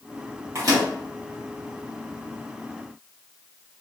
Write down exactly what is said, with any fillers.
(no speech)